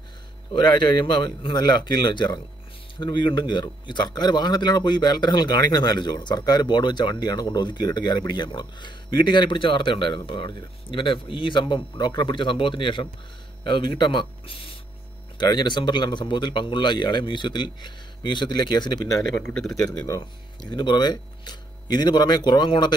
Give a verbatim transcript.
ഒരാഴ്ച കഴിയുമ്പോൾ അവൻ നല്ല വക്കീലിനെ വെച്ച് ഇറങ്ങും, അതിന് വീണ്ടും കയറും. ഈ സർക്കാർ വാഹനത്തിലാണ് പോയി വേലത്തരങ്ങൾ കാണിക്കണമെന്ന് ആലോചിക്കണം. സർക്കാർ ബോർഡ് വെച്ച വണ്ടിയാണ് കൊണ്ട് ഒതുക്കിയിട്ട് കയറി പിടിക്കാൻ പോകണം. വീട്ടിൽ കയറി പിടിച്ച വാർത്ത ഉണ്ടായിരുന്നു ഇപ്പോൾ കാണിച്ചത്. ഇവൻ്റെ ഈ സംഭവം ഡോക്ടറെ പിടിച്ച സംഭവത്തിന് ശേഷം അത് വീട്ടമ്മ കഴിഞ്ഞ ഡിസംബറിൽ നടന്ന സംഭവത്തിൽ പങ്കുള്ള ഇയാളെ മ്യൂസിയത്തിൽ മ്യൂസിയത്തിലെ കേസിന് പിന്നാലെ പെൺകുട്ടി തിരിച്ചറിഞ്ഞിരുന്നു. ഇതിന് പുറമെ ഇതിന് പുറമെ കുറവങ്കോണത്തെ